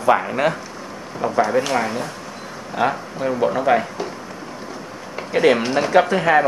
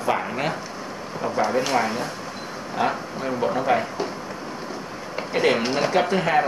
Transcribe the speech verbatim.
vải nữa, bọc vải bên ngoài nữa. Đó, nguyên bộ nó vậy. Cái điểm nâng cấp thứ hai